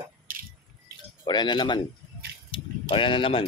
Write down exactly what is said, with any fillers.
Korea na naman. Korea na naman.